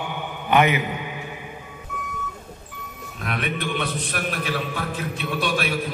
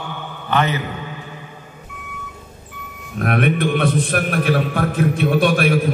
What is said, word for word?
air. Nah, lendo masusan na kilang parkir ti oto tayo